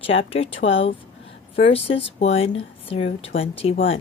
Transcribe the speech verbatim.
chapter twelve, verses one through twenty-one.